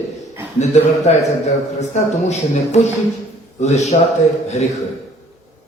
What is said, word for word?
не довертаються до Христа, тому що не хочуть лишати гріхи.